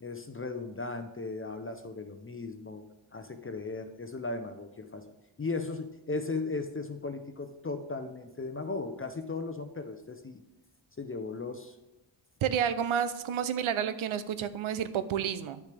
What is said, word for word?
es redundante, habla sobre lo mismo, hace creer, eso es la demagogia fácil. Y eso, ese, este es un político totalmente demagogo, casi todos lo son, pero este sí se llevó los... Sería algo más como similar a lo que uno escucha, como decir populismo.